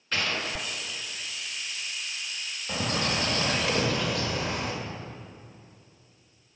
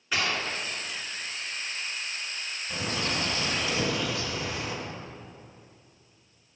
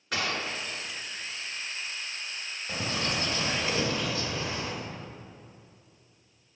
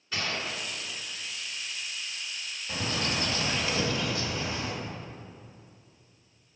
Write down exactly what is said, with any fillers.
(no speech)